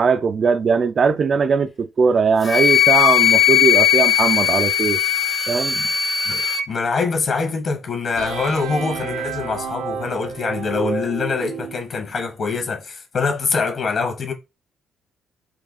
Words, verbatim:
معاكم بجد يعني، انت عارف ان انا جامد في الكوره يعني، اي ساعه المفروض يبقى فيها محمد على طول، فاهم. ما انا عارف، بس عارف انت كنا هو انا وهو كنا نازل مع اصحابه، فانا قلت يعني ده لو اللي انا لقيت مكان كان حاجه كويسه، فانا اتصل عليكم على القهوه تيجي